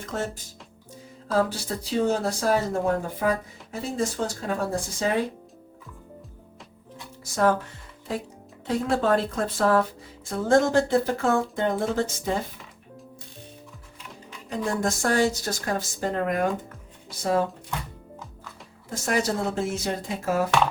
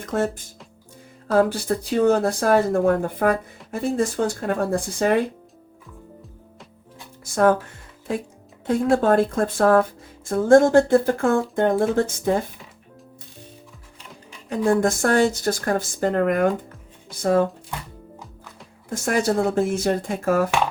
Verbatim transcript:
clips. Um, just the two on the sides and the one in the front. I think this one's kind of unnecessary. So take, taking the body clips off is a little bit difficult. They're a little bit stiff. And then the sides just kind of spin around. So the sides are a little bit easier to take off.